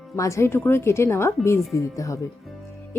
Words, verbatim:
মাঝারি টুকরো কেটে নেওয়া বিনস দিয়ে দিতে হবে।